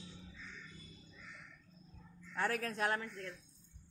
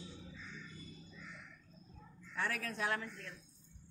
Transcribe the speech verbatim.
Ari kan salamin sedikit.